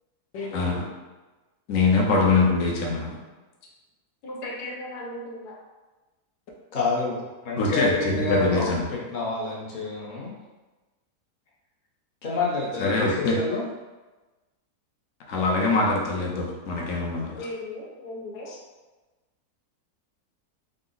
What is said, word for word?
ఆ! నేనే పడుకునేప్పుడు లేచాను. నువ్వు పెట్టిందే మళ్ళీ తిన్నా. కాదు. మంచిగా వచ్చాడు చికెన్ నీట్‌గా కర్రీ చేసి చేశాను. పెట్టినావా లంచు? హ్మ్. ఎట్లా మాట్లాడతారే సరే ఓకే. మెసేంజర్‌లో? ఆళ్ళు అలాగే మాట్లాడతారులే బ్రో మనకేముంది. ఏంది? ఏంది?